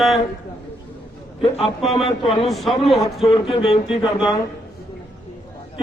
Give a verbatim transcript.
ਕਿ ਆਪਾਂ ਮੈਂ ਤੁਹਾਨੂੰ ਸਭ ਨੂੰ ਹੱਥ ਜੋੜ ਕੇ ਬੇਨਤੀ ਕਰਦਾ